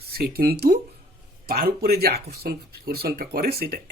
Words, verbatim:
সে কিন্তু তার উপরে যে আকর্ষণ আকর্ষণটা করে সেটা